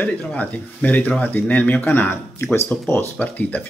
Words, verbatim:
Ben ritrovati, ben ritrovati nel mio canale di questo post partita